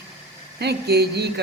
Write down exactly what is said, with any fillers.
हैं केजी